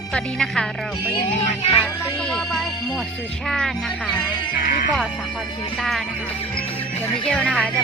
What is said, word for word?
ตอนนี้นะคะเราก็อยู่ในงานปาร์ตี้หมวดสุชาตินะคะที่บอร์ดสาครซีต้านะคะเดี๋ยวมิเชลนะคะจะ